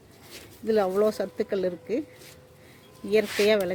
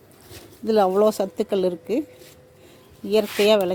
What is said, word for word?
இதில் அவ்வளோ சத்துக்கள் இருக்குது. இயற்கையாக விளை